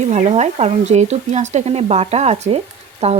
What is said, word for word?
ভালো হয়, কারণ যেহেতু পেঁয়াজটা এখানে বাটা আছে তাহলে